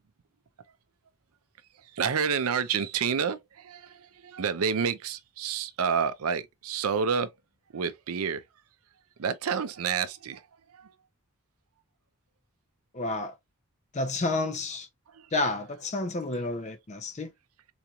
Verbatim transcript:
I heard in Argentina that they mix uh like soda with beer. That sounds nasty. Wow, that sounds, yeah, that sounds a little bit nasty.